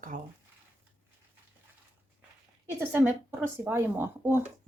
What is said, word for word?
каву. І це все ми просіваємо у